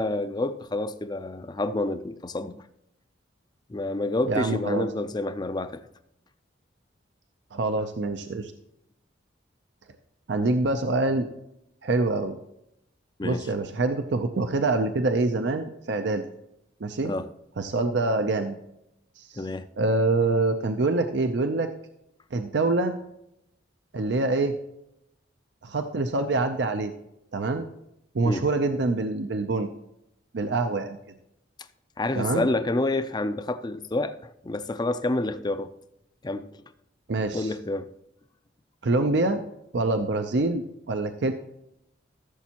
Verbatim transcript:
جاوبت خلاص كده هضمن التصدر. ما ما يا جاوبتش عم يبقى خلاص. هنفضل زي ما احنا أربعة تلاتة. خلاص ماشي قشطة. هديك بقى سؤال حلو أوي. بص يا ماشي. باشا، حاجة كنت كنت واخدها قبل كده إيه زمان في إعدادي. ماشي. اه فالسؤال ده جامد. تمام. آه كان بيقول لك إيه، بيقول لك الدولة اللي هي إيه خط الإصابة بيعدي عليه، تمام، مم. ومشهورة جدا بال... بالبن، بالقهوة يعني كده. عارف السؤال تمام. لو كان واقف عند خط الاستواء، بس خلاص كمل الاختيارات. كمل. قول ماشي. الاختيارات. كولومبيا ولا البرازيل ولا كيب